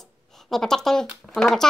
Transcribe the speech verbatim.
may protection from overcharge.